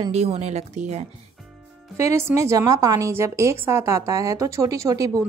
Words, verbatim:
ठंडी होने लगती है। फिर इसमें जमा पानी जब एक साथ आता है तो छोटी छोटी बूंद